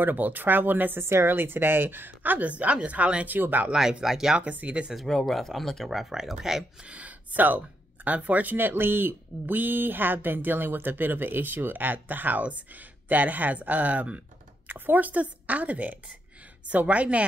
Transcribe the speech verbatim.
affordable travel necessarily today. I'm just I'm just hollering at you about life. Like, y'all can see this is real rough. I'm looking rough, right? Okay. So unfortunately, we have been dealing with a bit of an issue at the house that has um forced us out of it. So right now,